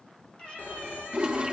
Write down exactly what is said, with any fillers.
(no speech)